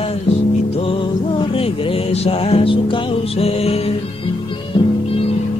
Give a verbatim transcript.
y todo regresa a su cauce.